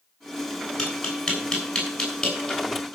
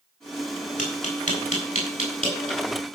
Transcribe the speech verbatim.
(no speech)